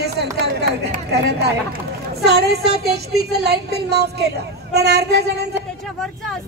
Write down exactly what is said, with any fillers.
सरकार करत आहे. साडेसात एचपीचं लाईट बिल माफ केलं, पण अर्ध्या जणांचं त्याच्यावरचं